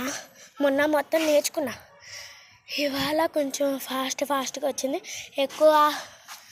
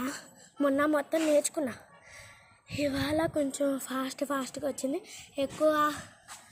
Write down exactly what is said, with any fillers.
మొన్న మొత్తం నేర్చుకున్నా. ఇవాళ కొంచెం ఫాస్ట్ ఫాస్ట్గా వచ్చింది. ఎక్కువ